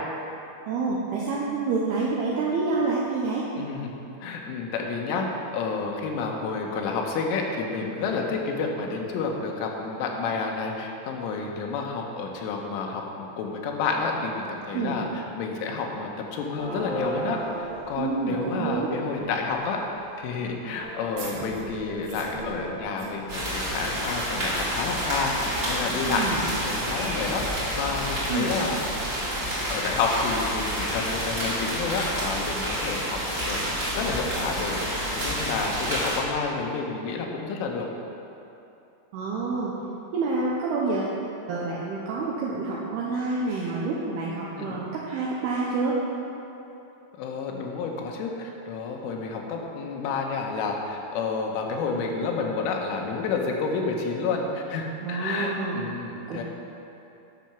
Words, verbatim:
Ồ, tại sao ngược lại như vậy ta? Lý do là gì vậy? Ừm, tại vì nhá, ờ, khi mà hồi còn là học sinh ấy, thì mình rất là thích cái việc mà đến trường được gặp bạn bè này, xong rồi nếu mà học ở trường mà học cùng với các bạn á, thì mình cảm thấy là Ừm, mình sẽ học, ờ, tập trung hơn rất là nhiều luôn á. Còn ừm, nếu hợp mà lý. cái hồi đại học á, thì, ờ, mình thì lại ở nhà mình thì lại xa trường đại học khá là xa, nên là đi lại Ừm, thì thấy khá là mệt á. Và mình thấy ừm, là ở đại học thì mình cần một cái máy tính thôi á, và mình có thể học được rất là hiệu quả rồi. Thế nên là cái việc học online với mình mình nghĩ là cũng rất là được. ờ, nhưng mà có bao giờ, ờ, bạn có một cái buổi học online nào lúc mà bạn học, ờ, Ừm. cấp hai cấp ba chưa? Ờ, đúng rồi, có chứ. Đó, hồi mình học cấp, ưm, ba nha, là, ờ, vào cái hồi mình lớp mười một á, là đúng cái đợt dịch covid mười chín luôn. Ồ, Ừm, cũng thế